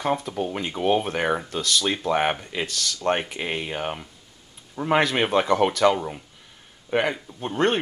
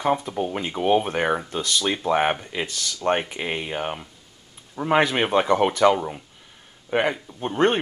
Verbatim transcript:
comfortable when you go over there, the sleep lab. It's like a, um, reminds me of like a hotel room. What really